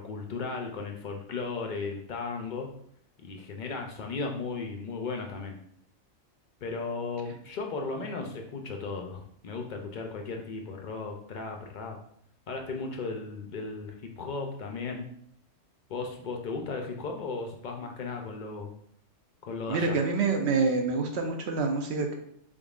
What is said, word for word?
cultural, con el folclore, el tango, y generan sonidos muy, muy buenos también. Pero yo por lo menos escucho todo. Me gusta escuchar cualquier tipo, rock, trap, rap. Hablaste mucho del, del hip hop también. ¿Vos, ¿Vos te gusta el hip hop o vas más que nada con lo, con lo de Mira que a allá? mí me, me, me gusta mucho la música